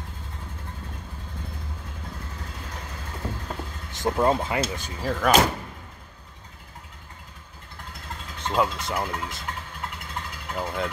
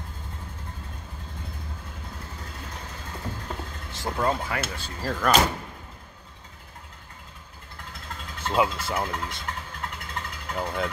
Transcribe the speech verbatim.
Slip around behind this, you can hear it around. Just love the sound of these L head